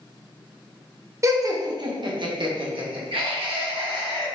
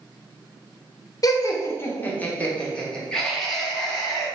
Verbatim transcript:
(no speech)